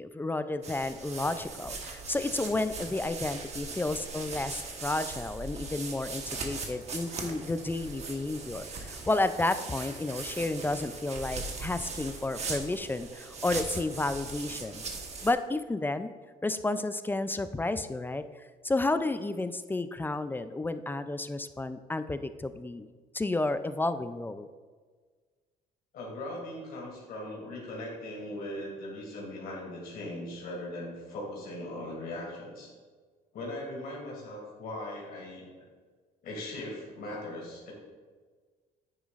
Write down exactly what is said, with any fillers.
rather than logical. So it's when the identity feels less fragile and even more integrated into the daily behavior. Well, at that point, you know, sharing doesn't feel like asking for permission or, let's say, validation. But even then, responses can surprise you, right? So how do you even stay grounded when others respond unpredictably to your evolving role? Uh, grounding comes from reconnecting with the reason behind the change rather than focusing on reactions. When I remind myself why I, a shift matters,